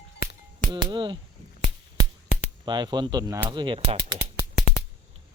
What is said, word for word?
เออปลายฝนต้นหนาวคือเห็ดคักเลย